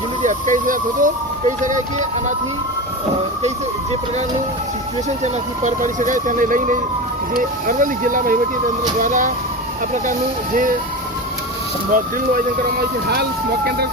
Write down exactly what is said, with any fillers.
Unity અટકાવી છે અથવા તો કહી શકાય કે આનાથી કઈ જે પ્રકારનું સિચ્યુએશન છે એનાથી પર પાડી શકાય તેને લઈને જે અરવલ્લી જિલ્લા વહીવટીતંત્ર દ્વારા આ પ્રકારનું જે મોક ડ્રીલનું આયોજન કરવામાં આવ્યું છે. હાલ સ્મોક કેન્દ્ર